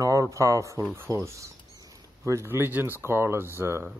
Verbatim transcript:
all-powerful force, which religions call as uh,